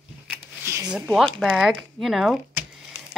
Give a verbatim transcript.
Ziploc bag, you know.